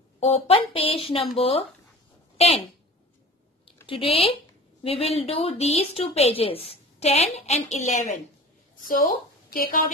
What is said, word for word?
Open page number ten. Today we will do these two pages, ten and eleven. So take out